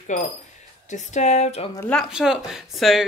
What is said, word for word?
got Disturbed on the laptop, so